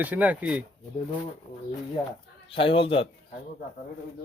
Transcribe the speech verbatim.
বেশি না কি? শাহিওয়াল জাত।